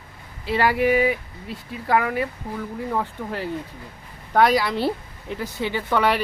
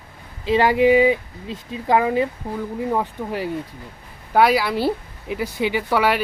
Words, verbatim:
এর আগে বৃষ্টির কারণে ফুলগুলি নষ্ট হয়ে গিয়েছিল, তাই আমি এটা শেডের তলায়